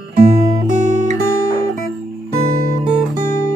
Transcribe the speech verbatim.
(no speech)